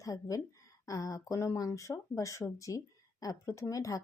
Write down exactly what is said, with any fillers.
থাকবেন কোনো মাংস বা সবজি প্রথমে ঢাকা